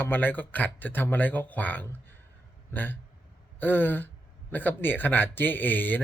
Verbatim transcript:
ทำอะไรก็ขัดจะทำอะไรก็ขวางนะเออนะครับเนี่ยขนาดเจ๊เอ๋นะ